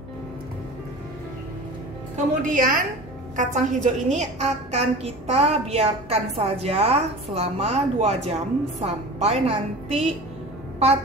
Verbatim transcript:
Kemudian kacang hijau ini akan kita biarkan saja selama dua jam sampai nanti